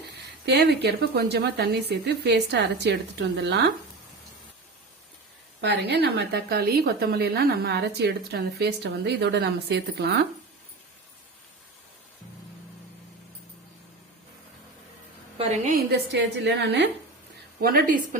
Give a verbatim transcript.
தேவைக்கேற்ப கொஞ்சமா தண்ணி சேர்த்து பேஸ்டா அரைச்சி எடுத்துட்டு வந்துடலாம். பாருங்க, நம்ம தக்காளி கொத்தமல்லி எல்லாம் நம்ம அரைச்சி எடுத்துட்டு அந்த பேஸ்ட வந்து இதோட நம்ம சேர்த்துக்கலாம். பாருங்க, இந்த ஸ்டேஜ்ல நான் ஒன்றரை டீஸ்பூன்